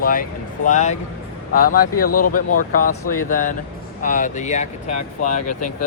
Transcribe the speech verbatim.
light and flag. Uh, it might be a little bit more costly than uh, the Yak Attack flag. I think that